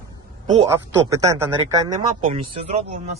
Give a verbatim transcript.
По авто питань та нарікань нема, повністю зроблено.